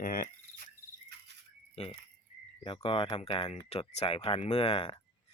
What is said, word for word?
นะฮะนี่แล้วก็ทำการจดสายพันธุ์เมื่อ